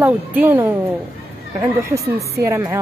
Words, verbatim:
الله والدين وعنده حسن السيره مع